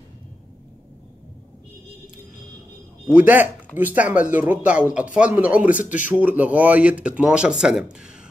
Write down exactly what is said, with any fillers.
وده بيستعمل للرضع والأطفال من عمر ست شهور لغاية اتناشر سنة.